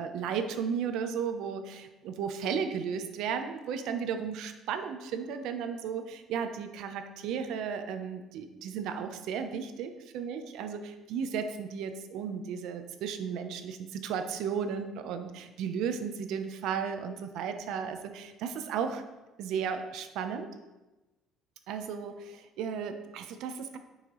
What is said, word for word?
Lie to Me oder so, wo wo Fälle gelöst werden, wo ich dann wiederum spannend finde, wenn dann so, ja, die Charaktere, ähm, die die sind da auch sehr wichtig für mich. Also, wie setzen die jetzt um, diese zwischenmenschlichen Situationen und wie lösen sie den Fall und so weiter. Also, das ist auch sehr spannend. Also, äh, also das ist